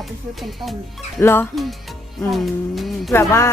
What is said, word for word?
ไปซื้อเป็นต้นเหรออืมแบบว่า